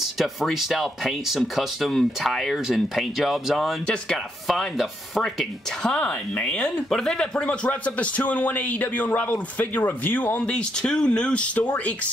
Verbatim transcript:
to freestyle paint some custom tires and paint jobs on. Just gotta find the frickin' time, man. But I think that pretty much wraps up this two in one A E W Unrivaled figure review on these two new store exclusives.